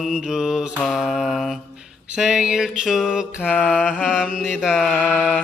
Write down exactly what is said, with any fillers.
손주성 생일 축하합니다.